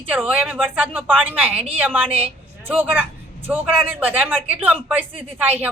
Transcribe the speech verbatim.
Teacher હોય અમે વરસાદમાં પાણીમાં હેડી અમાને છોકરા છોકરાને બધામાં કેટલું આમ પરિસ્થિતિ થાય છે.